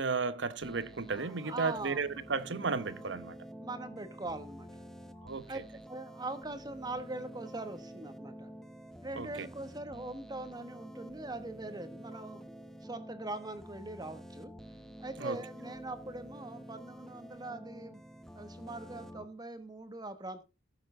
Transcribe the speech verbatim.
ఆహ్, ఖర్చులు పెట్టుకుంటది. మిగతాది వేరే ఆ! వేరే ఖర్చులు మనం పెట్టుకోవాలనమాట. మనం పెట్టుకోవాలనమాట. ఓకే. అయితే అవకాశం నాలుగేళ్లకోసారి వస్తుందనమాట. ఓకే. రెండేళ్లకోసారి హోమ్ టౌన్ అని ఉంటుంది. అది వేరేది. మనం సొంత గ్రామానికి వెళ్లి రావచ్చు. అయితే ఓకే. నేను అప్పుడేమో పంతొమ్మిది వందల అది సుమారుగా తొంభై మూడు ఆ ప్రాంతం